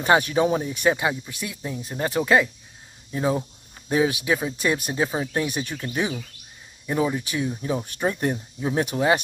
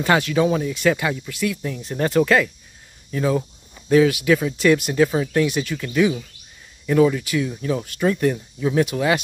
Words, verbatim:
Sometimes you don't want to accept how you perceive things, and that's okay. You know, there's different tips and different things that you can do in order to, you know, strengthen your mental aspect.